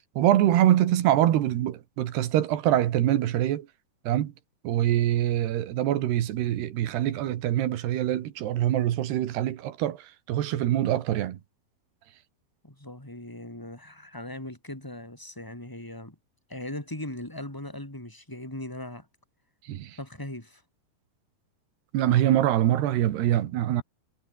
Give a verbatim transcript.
وبرضه حاول انت تسمع برضه بود- بودكاستات اكتر عن التنميه البشريه. تمام. وده برضه بيس- بي- بيخليك التنميه البشريه اللي هي الاتش ار هيومن ريسورس دي بتخليك اكتر تخش في المود اكتر يعني. والله هنعمل كده، بس يعني هي هي لازم تيجي من القلب، وانا قلبي مش جايبني ان انا انا خايف. لما هي مره على مره هي هي